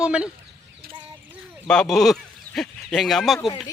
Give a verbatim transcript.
woman? Babu. Yang nggak mau